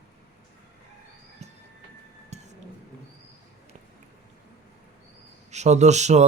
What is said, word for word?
সদস্য